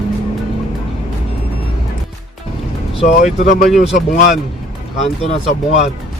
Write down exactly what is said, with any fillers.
So ito naman yung Sabungan, kanto ng Sabungan.